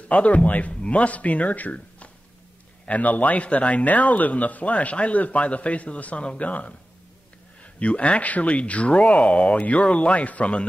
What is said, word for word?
other life must be nurtured. And the life that I now live in the flesh, I live by the faith of the Son of God. You actually draw your life from a